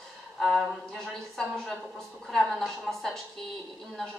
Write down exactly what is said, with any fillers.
Jeżeli chcemy, żeby po prostu kremy, nasze maseczki i inne rzeczy